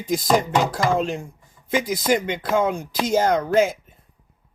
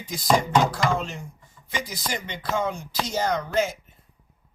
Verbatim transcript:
fifty Cent been calling, fifty Cent been calling T I a rat.